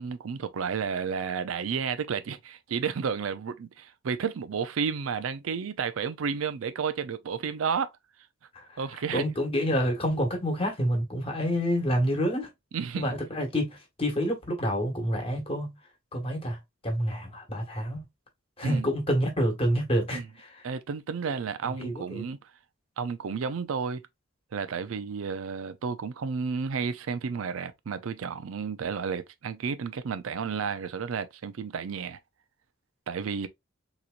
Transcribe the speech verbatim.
Ừ, cũng thuộc loại là là đại gia, tức là chỉ chỉ đơn thuần là vì thích một bộ phim mà đăng ký tài khoản premium để coi cho được bộ phim đó. Ok. cũng cũng kiểu như là không còn cách mua khác thì mình cũng phải làm như rứa. Nhưng mà thực ra là chi chi phí lúc lúc đầu cũng rẻ, có có mấy ta, trăm ngàn à, ba tháng. Ừ. Cũng cân nhắc được, cân nhắc được. Ừ. Ê, tính tính ra là ông Khi có tiền. cũng ông cũng giống tôi, là tại vì ờ, tôi cũng không hay xem phim ngoài rạp, mà tôi chọn thể loại là đăng ký trên các nền tảng online rồi sau đó là xem phim tại nhà. Tại vì